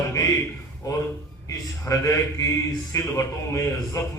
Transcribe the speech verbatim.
गई और इस हृदय की सिलवटों में जख्म